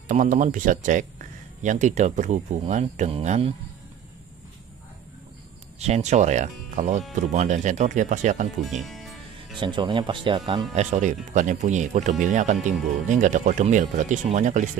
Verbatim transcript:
teman-teman bisa cek yang tidak berhubungan dengan sensor ya. Kalau berhubungan dengan sensor dia pasti akan bunyi, sensornya pasti akan eh sorry bukannya bunyi, kode milnya akan timbul. Ini enggak ada kode mil, berarti semuanya ke listrik